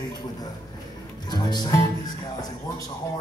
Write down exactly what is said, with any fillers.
with the, as much as some of these guys, they work so hard.